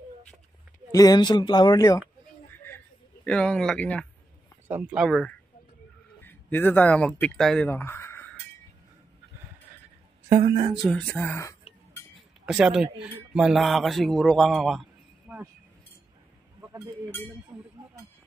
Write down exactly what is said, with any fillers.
Liyan, sunflower liyo. Yun ang laki niya. Sunflower. Dito tayo, mag-pick tayo dito. Kasi ato, malaka siguro ka nga ka.